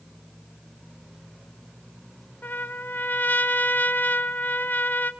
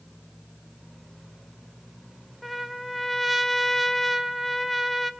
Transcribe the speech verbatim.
(no speech)